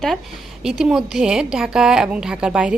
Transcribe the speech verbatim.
ইতিমধ্যে ঢাকা এবং ঢাকার বাইরে